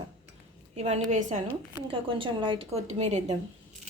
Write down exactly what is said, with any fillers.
ఇవన్నీ వేసాను. ఇంకా కొంచెం లైట్ కొత్తిమీర వేద్దాం.